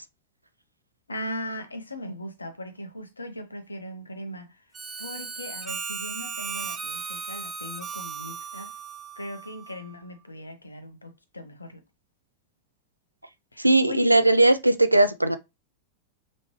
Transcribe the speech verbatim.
Ah, eso me gusta, porque justo yo prefiero en crema. Porque, a ver, si bien no tengo la piel seca, la tengo como mixta, creo que en crema me pudiera quedar un poquito mejor. Sí, y Oye, la realidad es que este queda súper